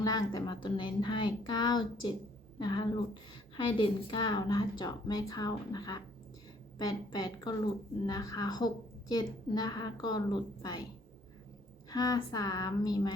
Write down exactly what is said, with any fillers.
ล่างแต่มาตัวเน้นให้เก้าเจ็ดนะคะหลุดให้เด่นเก้านะคะเจาะไม่เข้านะคะแปดแปดก็หลุดนะคะหกเจ็ดนะคะก็หลุดไปห้าสามมีไหม